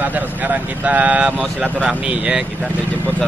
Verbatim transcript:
Sekarang kita mau silaturahmi ya, kita jemput